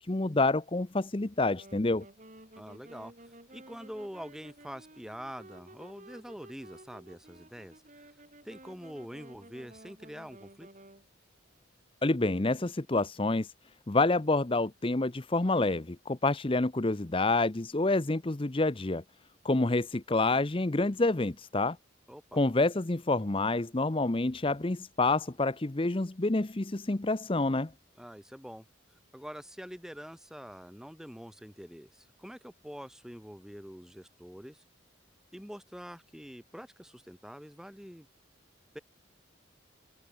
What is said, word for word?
que mudaram com facilidade, entendeu? Ah, legal. E quando alguém faz piada ou desvaloriza, sabe, essas ideias, tem como envolver sem criar um conflito? Olhe bem, nessas situações, vale abordar o tema de forma leve, compartilhando curiosidades ou exemplos do dia a dia, como reciclagem em grandes eventos, tá? Opa, Conversas informais normalmente abrem espaço para que vejam os benefícios sem pressão, né? ah, isso é bom. Agora, se a liderança não demonstra interesse, como é que eu posso envolver os gestores e mostrar que práticas sustentáveis vale